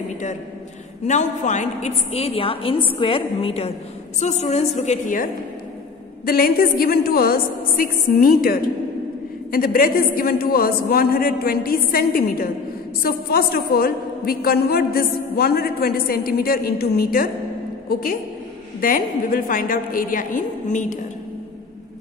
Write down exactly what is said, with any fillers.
centimeter. Now find its area in square meter. So students, look at here. The length is given to us six meter and the breadth is given to us one hundred twenty centimeter. So first of all, we convert this one hundred twenty centimeter into meter. Okay. Then we will find out area in meter.